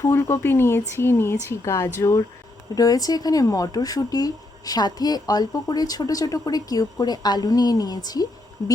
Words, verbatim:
ফুলকপি নিয়েছি, নিয়েছি গাজর, রয়েছে এখানে মটরশুঁটি, সাথে অল্প করে ছোট ছোট করে কিউব করে আলু নিয়ে নিয়েছি।